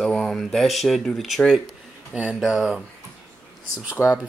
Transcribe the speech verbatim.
So um, that should do the trick. And uh, subscribe if